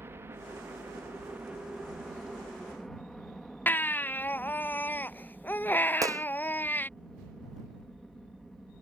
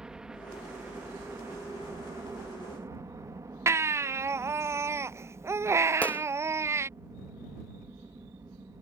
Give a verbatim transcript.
(no speech)